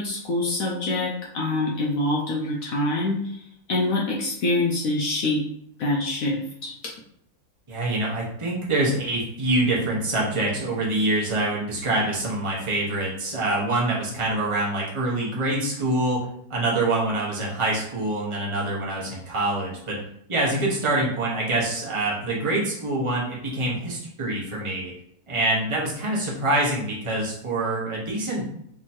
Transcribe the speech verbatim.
school subject um, evolved over time, and what experiences shaped that shift? Yeah, you know, I think there's a few different subjects over the years that I would describe as some of my favorites. Uh, one that was kind of around like early grade school, another one when I was in high school, and then another when I was in college. But yeah, as a good starting point, I guess uh, the grade school one, it became history for me. And that was kind of surprising because for a decent